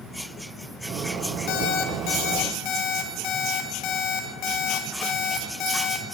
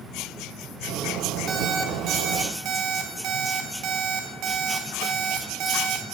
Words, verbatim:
(no speech)